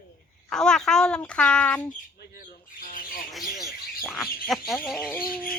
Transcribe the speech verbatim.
เขาว่าเขารำคาญไม่ใช่รำคาญออกไปเรื่อยจ้ะ